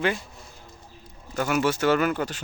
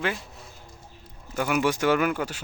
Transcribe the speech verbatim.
তখন বুঝতে পারবেন কত